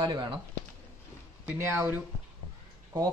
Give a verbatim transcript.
വേണം. പിന്നെ ആ ഒരു